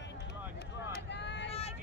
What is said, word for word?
Good try, good try.